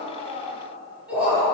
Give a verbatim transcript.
Wow.